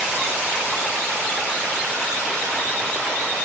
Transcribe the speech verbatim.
(no speech)